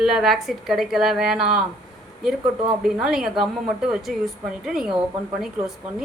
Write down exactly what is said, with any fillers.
இல்லை வேக்சிட் கிடைக்கல வேணாம் இருக்கட்டும் அப்படின்னா நீங்கள் கம்மை மட்டும் வச்சு யூஸ் பண்ணிவிட்டு நீங்கள் ஓப்பன் பண்ணி க்ளோஸ் பண்ணி